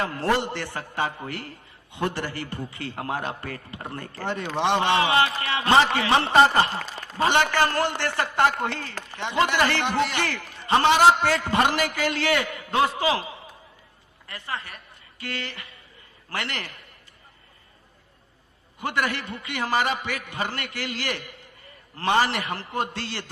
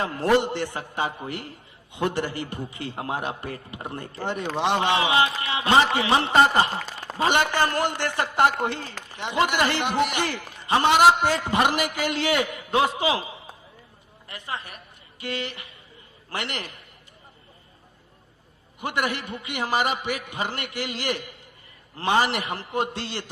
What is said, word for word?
मोल दे सकता कोई, खुद रही भूखी हमारा पेट भरने के। अरे वाह वाह वाह, माँ की ममता का भला क्या मोल दे सकता कोई, खुद रही भूखी हमारा पेट भरने के लिए। दोस्तों ऐसा है कि मैंने खुद रही भूखी हमारा पेट भरने के लिए, माँ ने हमको दी ये